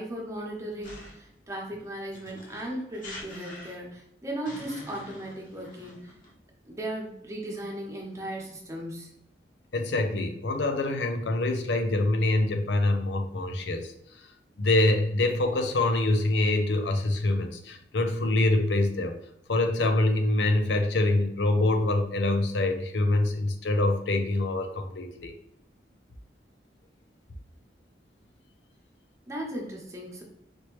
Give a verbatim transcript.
for monitoring, traffic management, and predictive healthcare. They're not just automatic working, they are redesigning entire systems. Exactly. On the other hand, countries like Germany and Japan are more conscious. They, they focus on using A I to assist humans, not fully replace them. For example, in manufacturing, robot work alongside humans instead of taking over completely. That's interesting. So